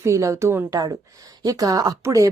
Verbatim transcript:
Feel అవుతూ ఉంటాడు. ఇక అప్పుడే